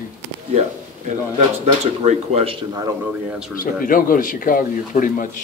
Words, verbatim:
Yeah, and that's, that's a great question. I don't know the answer to that. So if you don't go to Chicago, you're pretty much